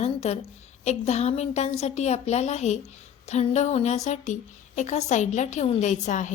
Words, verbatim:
नंतर एक दहा मिनिटांसाठी आपल्याला हे थंड होण्यासाठी एका साईडला ठेवून द्यायचं आहे.